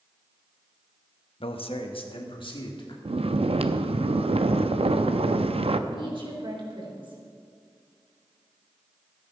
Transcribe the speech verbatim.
Belisarius then proceeded to conclude. Eat your burnt puddings.